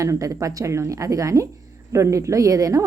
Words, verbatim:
అని ఉంటుంది పచ్చళ్ళలోని, అది కానీ రెండిట్లో ఏదైనా